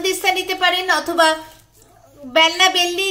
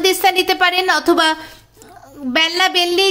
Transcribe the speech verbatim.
দিস্তান দিতে পারেন, অথবা বেলনা বেলনি